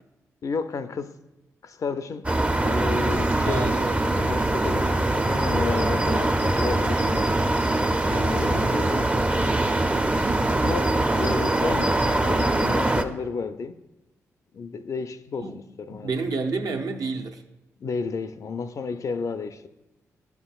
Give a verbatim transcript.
Yok kanka, kız kız kardeşim. Ben bu evdeyim. De- değişiklik olsun istiyorum. Yani. Benim geldiğim ev mi? Değildir. Değil değil. Ondan sonra iki ev daha değişti.